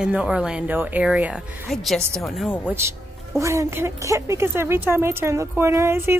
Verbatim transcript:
in the Orlando area. I just don't know which what I'm gonna get because every time I turn the corner I see